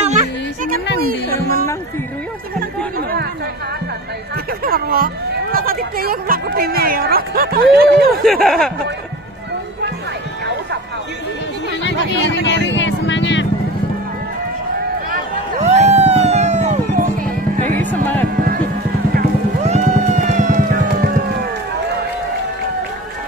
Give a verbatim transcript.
menang biru ya sekarang biru. Karena rasa tidak yang aku dene ya orang. Semangat ini semangat. Ini semangat.